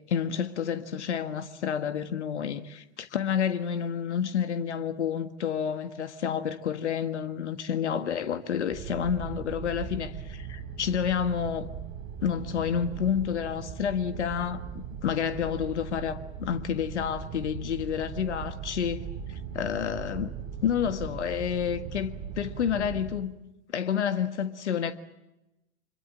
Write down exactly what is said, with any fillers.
in un certo senso c'è una strada per noi, che poi magari noi non non ce ne rendiamo conto mentre la stiamo percorrendo, non non ci rendiamo bene conto di dove stiamo andando, però poi alla fine ci troviamo, non so, in un punto della nostra vita, magari abbiamo dovuto fare a anche dei salti, dei giri per arrivarci, ehm, non lo so, ehm, che per cui magari tu hai come la sensazione